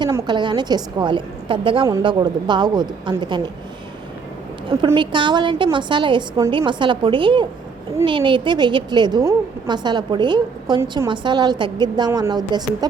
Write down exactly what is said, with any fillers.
చిన్న ముక్కలుగానే చేసుకోవాలి, పెద్దగా ఉండకూడదు, బాగోదు. అందుకని ఇప్పుడు మీకు కావాలంటే మసాలా వేసుకోండి. మసాలా పొడి నేనైతే వేయట్లేదు. మసాలా పొడి కొంచెం మసాలాలు తగ్గిద్దాం అన్న ఉద్దేశంతో